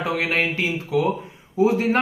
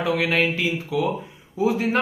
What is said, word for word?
होंगे नाइनटीन्थ को, उस दिन ना